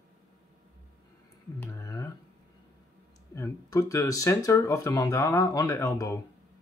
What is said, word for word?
And put the center of the mandala on the elbow.